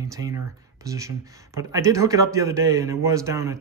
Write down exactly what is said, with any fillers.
maintainer position. But I did hook it up the other day and it was down at